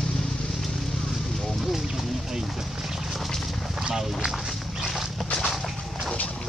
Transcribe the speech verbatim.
Ồ, nó ấy chứ. Bao giờ